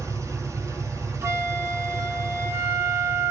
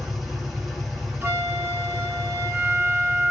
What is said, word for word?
(no speech)